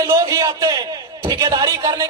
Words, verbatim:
लोग ही आते हैं ठेकेदारी करने